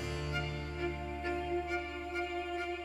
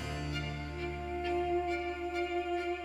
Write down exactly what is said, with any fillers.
(no speech)